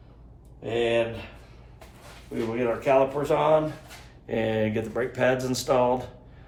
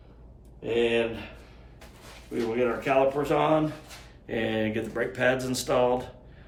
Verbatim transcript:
And we will get our calipers on and get the brake pads installed.